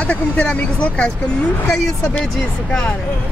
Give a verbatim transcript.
Até como ter amigos locais, porque eu nunca ia saber disso, cara.